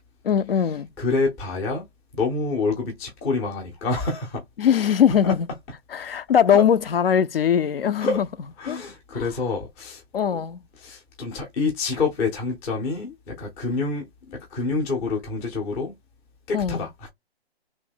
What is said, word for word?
응, 응. 그래 봐야 너무 월급이 집꼬리 망하니까. 나 너무 잘 알지. 그래서 어, 좀 이 직업의 장점이 약간 금융, 약간 금융적으로 경제적으로 응. 깨끗하다.